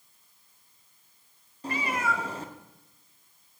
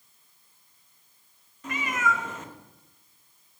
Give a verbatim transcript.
(no speech)